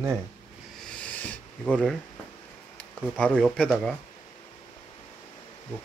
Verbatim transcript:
네, 이거를 그 바로 옆에다가